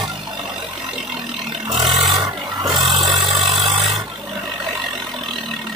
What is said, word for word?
(no speech)